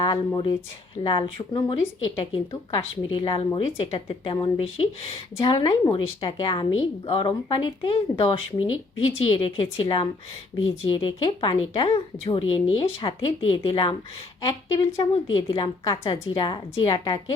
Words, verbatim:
লাল মরিচ, লাল শুকনো মরিচ, এটা কিন্তু কাশ্মীরি লাল মরিচ, এটাতে তেমন বেশি ঝাল নাই। মরিচটাকে আমি গরম পানিতে দশ মিনিট ভিজিয়ে রেখেছিলাম। ভিজিয়ে রেখে পানিটা ঝরিয়ে নিয়ে সাথে দিয়ে দিলাম এক টেবিল চামচ দিয়ে দিলাম কাঁচা জিরা। জিরাটাকে